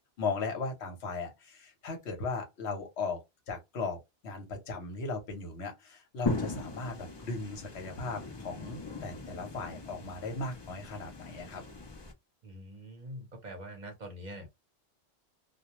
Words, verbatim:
มองแล้วว่าต่างฝ่ายอะถ้าเกิดว่าเราออกจากกรอบงานประจำที่เราเป็นอยู่เนี่ยเราจะสามารถแบบดึงศักยภาพของแต่แต่ละฝ่ายออกมาได้มากน้อยขนาดไหนอะครับอืมก็แปลว่าณตอนนี้